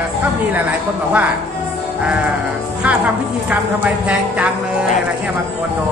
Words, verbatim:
ก็มีหลายๆคนบอกว่าค่าทำพิธีกรรมทำไมแพงจังเลยอะไรเงี้ยบางคนโด